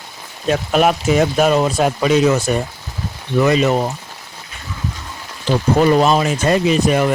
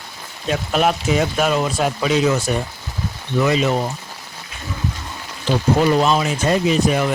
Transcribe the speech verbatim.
એક કલાકથી એક ધારો વરસાદ પડી રહ્યો છે જોઈ લેવો તો ફૂલ વાવણી થઈ ગઈ છે હવે